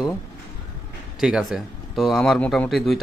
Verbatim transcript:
ঠিক আছে, তো আমার মোটামুটি দুইটা